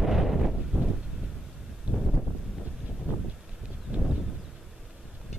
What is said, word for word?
(no speech)